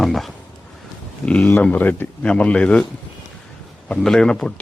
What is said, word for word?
എന്താ എല്ലാം വെറൈറ്റി. ഞാൻ പറഞ്ഞില്ലേ, ഇത് പണ്ടല്ലേ ഇങ്ങനെ പൊട്ടി